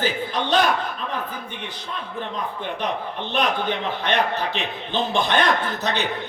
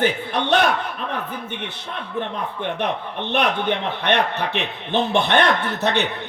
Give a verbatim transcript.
আল্লাহ আমার জিন্দেগীর সব গুনাহ মাফ করে দাও। আল্লাহ যদি আমার হায়াত থাকে, লম্বা হায়াত যদি থাকে,